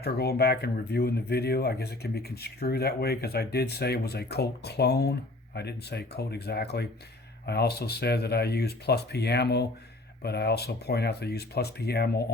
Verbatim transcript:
After going back and reviewing the video, I guess it can be construed that way because I did say it was a Colt clone. I didn't say Colt exactly. I also said that I used Plus P ammo, but I also point out that I use Plus P ammo